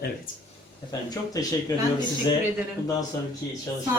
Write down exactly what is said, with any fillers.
Evet. Efendim çok teşekkür ben ediyorum teşekkür size. Ederim. Bundan sonraki çalışmalarınızda